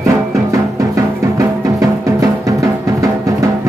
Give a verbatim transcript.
(no speech)